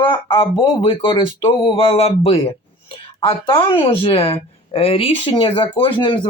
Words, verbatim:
або використовувала би. А там уже рішення за кожним з